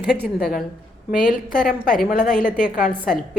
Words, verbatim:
ചിന്തകൾ. മേൽത്തരം പരിമള തൈലത്തേക്കാൾ സൽപ്പി